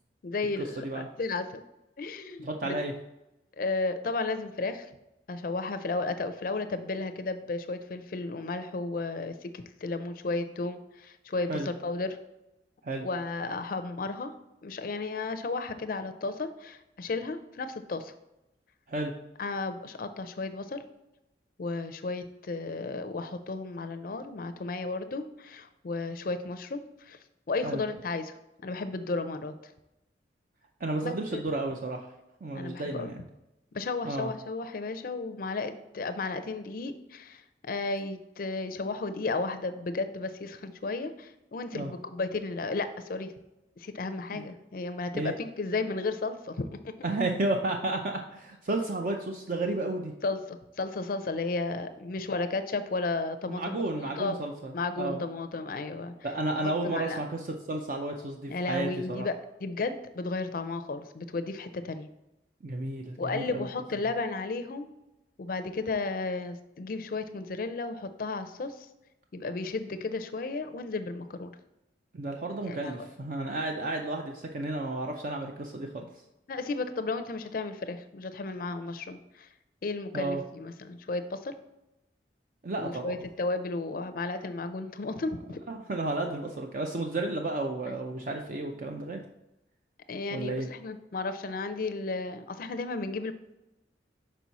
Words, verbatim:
زي القصة دي ال- زي بقى؟ العسل. تحط عليها بت... ايه؟ آه، طبعا لازم فراخ. اشوحها في الاول، أت... في الاول اتبلها كده بشويه فلفل وملح وسكه ليمون، شويه توم، شويه حلو. بصل باودر، حلو. واحمرها. مش يعني اشوحها كده على الطاسه، اشيلها في نفس الطاسه. حلو. اقطع شويه بصل وشويه آه، واحطهم على النار مع توميه برضو، وشويه مشروم، واي حلو. خضار انت عايزه. انا بحب الذره مرات. انا ما بستخدمش بس الذرة قوي صراحة، انا مش دايما بحب يعني. بشوح شوح اه. شوح يا باشا، ومعلقه معلقتين دقيق. آه، يت- يشوحوا دقيقه واحده بجد، بس يسخن شويه. وانزل اه. بكوبايتين، لا, لا سوري، نسيت اهم حاجه. هي امال هتبقى ايه؟ بينك ازاي من غير صلصه؟ ايوه. صلصة على الوايت صوص ده غريبة قوي دي. صلصه صلصه صلصه، اللي هي مش ولا كاتشب ولا طماطم معجون معجون مخلوطه. صلصة معجون اه. طماطم، ايوه. لا، انا انا اول حط مرة اسمع معلقه. قصة الصلصة على الوايت صوص دي يا في حياتي لهوي، دي بقى صراحة. دي بجد بتغير طعمها خالص، بتوديه في حته تانية. جميل جميل وقلب قوي وحط القصة دي. اللبن عليهم. وبعد كده تجيب شوية موتزاريلا وحطها على الصوص، يبقى بيشد كده شوية، وانزل بالمكرونة. ده الحوار ده يا لهوي. مكلف. انا قاعد قاعد لوحدي في السكن هنا، ما اعرفش انا اعمل القصة دي خالص. لا سيبك، طب لو انت مش هتعمل فراخ، مش هتعمل معاها مشروم، ايه المكلف اه. فيه؟ مثلا شوية بصل لا وشوية طبعا. التوابل ومعلقة المعجون طماطم. انا على قد البصل وكده، بس موتزاريلا بقى و- ومش عارف ايه والكلام ده غالي. يعني ولا بص، ايه؟ احنا ما اعرفش، انا عندي ال... اصل احنا دايما بنجيب